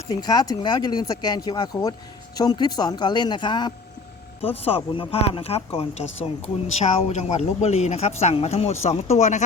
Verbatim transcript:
สินค้าถึงแล้วอย่าลืมสแกน คิว อาร์ Code ชมคลิปสอนก่อนเล่นนะครับทดสอบคุณภาพนะครับก่อนจัดส่งคุณชาวจังหวัดลพบุรีนะครับสั่งมาทั้งหมดสองตัวนะครับ